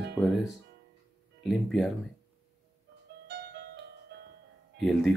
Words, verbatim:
puedes limpiarme. Y él dijo,